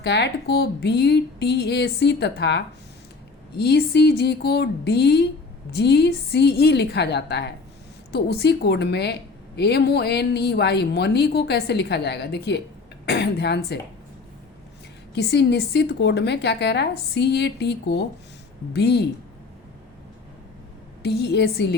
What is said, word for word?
Cat को B T A सी तथा ई सी जी को डी जी सी ई लिखा जाता है, तो उसी कोड में M O N E Y money को कैसे लिखा जाएगा? देखिए ध्यान से, किसी निश्चित कोड में क्या कह रहा है, सी ए टी को बी टी ए सी